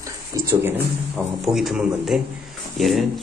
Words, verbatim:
이쪽에는 어, 보기 드문 건데 얘를